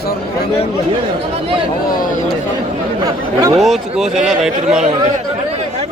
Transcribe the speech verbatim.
ಗೋಚ್ ಗೋಚ್ ಎಲ್ಲ ರೈತರ ಮಾಲ್ ಉಂಟು.